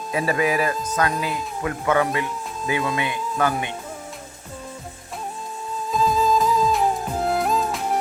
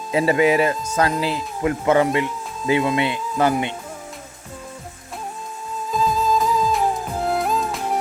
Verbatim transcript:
എൻ്റെ പേര് സണ്ണി പുൽപ്പറമ്പിൽ. ദൈവമേ നന്ദി.